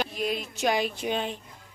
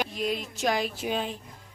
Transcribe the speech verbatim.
Yeri çay çay.